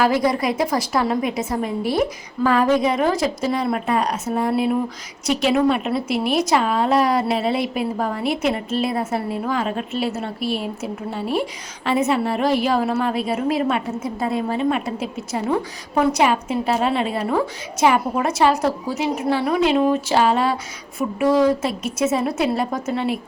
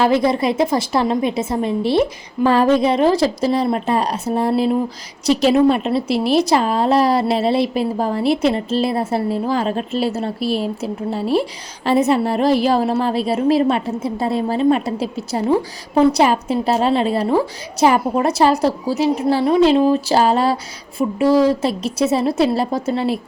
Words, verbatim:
మావయ్య గారికి అయితే ఫస్ట్ అన్నం పెట్టేసామండి. మావయ్య గారు చెప్తున్నారన్నమాట, అసలు నేను చికెను మటను తిని చాలా నెలలు అయిపోయింది బావని, తినట్లేదు అసలు, నేను అరగట్లేదు నాకు ఏం తింటున్నాని అనేసి అన్నారు. అయ్యో అవునా మావయ్య గారు, మీరు మటన్ తింటారేమో అని మటన్ తెప్పించాను. పోనీ చేప తింటారా అని అడిగాను. చేప కూడా చాలా తక్కువ తింటున్నాను, నేను చాలా ఫుడ్ తగ్గించేసాను, తినలేకపోతున్నాను ఎక్కువ